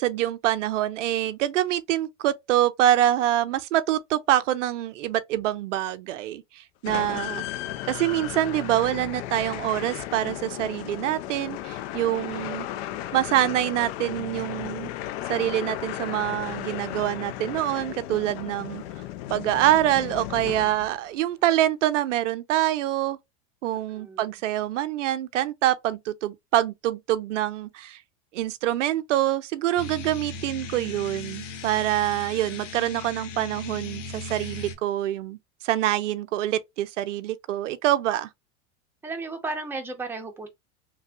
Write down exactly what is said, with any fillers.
sadyang panahon, eh, gagamitin ko 'to para mas matuto pa ako ng iba't ibang bagay na kasi minsan 'di ba wala na tayong oras para sa sarili natin, yung masanay natin yung sarili natin sa mga ginagawa natin noon katulad ng pag-aaral o kaya yung talento na meron tayo, kung Hmm. pagsayaw man 'yan, kanta, pagtutug pagtugtog ng instrumento, siguro gagamitin ko 'yun para 'yun magkaroon ako ng panahon sa sarili ko, yung sanayin ko ulit yung sarili ko. Ikaw ba? Alam niyo po parang medyo pareho po